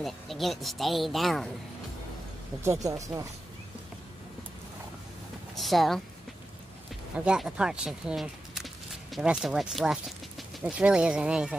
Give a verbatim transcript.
to get it to stay down. Ridiculousness. So, I've got the parts in here. The rest of what's left, which really isn't anything.